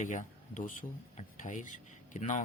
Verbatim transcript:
गया दो सौ अट्ठाईस कितना